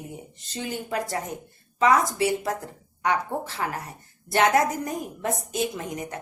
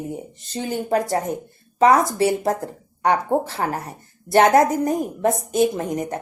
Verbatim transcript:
लिए शिवलिंग पर चढ़े पांच बेलपत्र आपको खाना है। ज्यादा दिन नहीं, बस एक महीने तक।